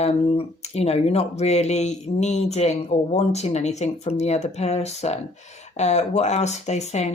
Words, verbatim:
um, you know, you're not really needing or wanting anything from the other person. Uh, what else are they saying